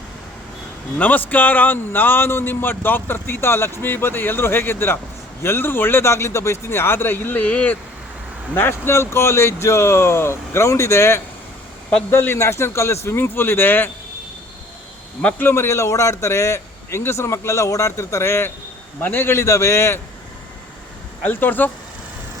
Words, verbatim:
ನಮಸ್ಕಾರ, ನಾನು ನಿಮ್ಮ ಡಾಕ್ಟರ್ ತೀತಾ ಲಕ್ಷ್ಮೀಪತಿ. ಎಲ್ಲರೂ ಹೇಗಿದ್ದೀರಾ? ಎಲ್ರಿಗೂ ಒಳ್ಳೇದಾಗಲಿ ಅಂತ ಬಯಸ್ತೀನಿ. ಆದರೆ ಇಲ್ಲಿ ನ್ಯಾಷನಲ್ ಕಾಲೇಜ್ ಗ್ರೌಂಡ್ ಇದೆ, ಪಕ್ಕದಲ್ಲಿ ನ್ಯಾಷನಲ್ ಕಾಲೇಜ್ ಸ್ವಿಮ್ಮಿಂಗ್ ಪೂಲ್ ಇದೆ. ಮಕ್ಕಳು ಮರಿಯೆಲ್ಲ ಓಡಾಡ್ತಾರೆ, ಹೆಂಗಸರು ಮಕ್ಕಳೆಲ್ಲ ಓಡಾಡ್ತಿರ್ತಾರೆ, ಮನೆಗಳಿದ್ದಾವೆ. ಅಲ್ಲಿ ತೋರಿಸು,